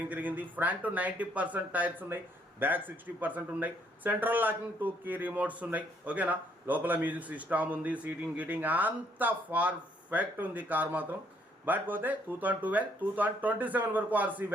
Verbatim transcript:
తిరిగింది. Front ninety percent tyres ఉన్నాయి, back sixty percent ఉన్నాయి. Central locking two key remotes ఉన్నాయి. ఓకేనా, లోపల మ్యూజిక్ సిస్టమ్ ఉంది, సీటింగ్ గీటింగ్ అంతా పర్ఫెక్ట్ ఉంది కార్ మాత్రం. బట్ పోతే two thousand twelve two thousand twenty seven వరకు ఆర్సీ